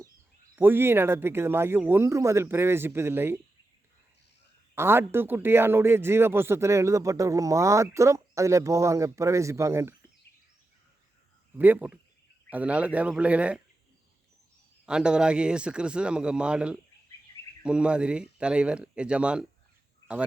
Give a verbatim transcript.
பொய்யை நடப்பிக்கிறதுமாகி ஒன்றும் அதில் பிரவேசிப்பதில்லை. ஆட்டுக்குட்டியானுடைய ஜீவ புஸ்தகத்தில் எழுதப்பட்டவர்கள் மாத்திரம் அதில் போவாங்க, பிரவேசிப்பாங்க என்று அப்படியே போட்டு. அதனால் தேவ பிள்ளைகளே, ஆண்டவராகிய இயேசு கிறிஸ்து நமக்கு மாடல், முன்மாதிரி, தலைவர், எஜமான்.